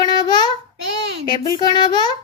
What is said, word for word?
कौन हम टेबल कौन हम